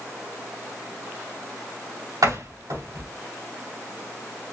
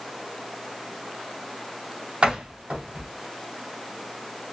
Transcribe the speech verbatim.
(no speech)